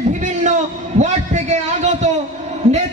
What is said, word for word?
বিভিন্ন ওয়ার্ড থেকে আগত